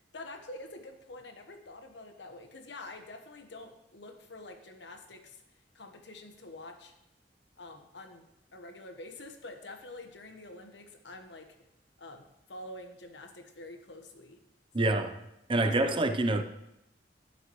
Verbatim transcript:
That actually is a good point. I never thought about it that way. Because, yeah, I definitely don't look for, like, gymnastics competitions to watch um, on a regular basis. But definitely during the Olympics, I'm, like, um, following gymnastics very closely. So. Yeah. And I guess, like, you know,